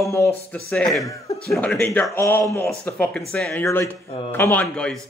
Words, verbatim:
almost the same. Do you know what I mean? They're almost the fucking same. And you're like, uh, come on, guys.